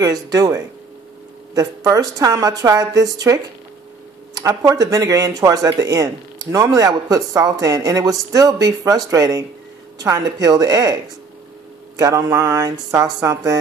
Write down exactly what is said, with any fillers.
is doing. The first time I tried this trick, I poured the vinegar in towards at the end. Normally I would put salt in, and it would still be frustrating trying to peel the eggs. Got online, saw something.